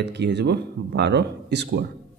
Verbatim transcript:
কি হৈ যাব twelve স্কয়াৰ